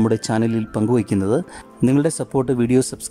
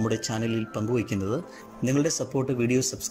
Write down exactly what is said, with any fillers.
നമ്മുടെ ചാനലിൽ പങ്കുവയ്ക്കുന്നത്. നിങ്ങളുടെ സപ്പോർട്ട്, വീഡിയോ സബ്സ്ക്രൈബ്